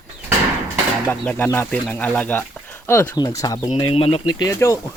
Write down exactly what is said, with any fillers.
Dagdagan natin ang alaga. Oh, nagsabong na yung manok ni Kuya Joe.